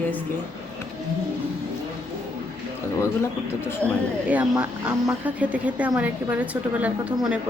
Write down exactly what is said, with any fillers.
আজকে ওইগুলো করতে তো সময় লাগে। এই আম্মা আম্মাখা খেতে খেতে আমার একেবারে ছোটোবেলার কথা মনে পড়ে।